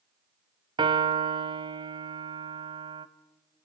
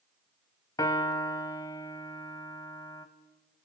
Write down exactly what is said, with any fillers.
(no speech)